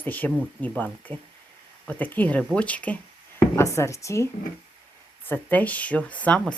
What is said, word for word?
Це ще мутні банки. Отакі грибочки, асорті. Це те, що саме